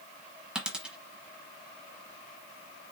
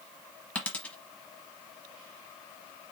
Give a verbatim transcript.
(no speech)